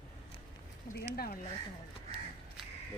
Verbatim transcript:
അധികം ഉണ്ടാവില്ല.